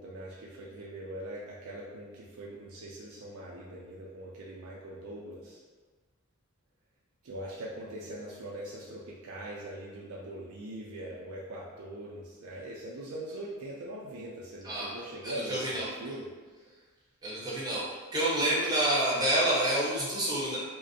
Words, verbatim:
Também acho que foi que revelou era aquela com que foi, não sei se eles são marido ainda, com aquele Michael Douglas, que eu acho que aconteceu nas florestas tropicais ali da Bolívia, o Equador, é, esse é dos anos oitenta, noventa, você ah, chegou eu nunca vi não. Eu nunca vi não. O que eu não lembro da, dela é o Uso do Sul, né?